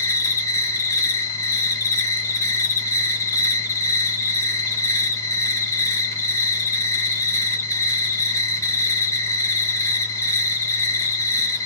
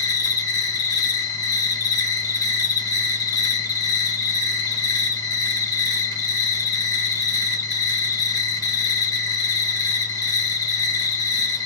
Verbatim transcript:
(no speech)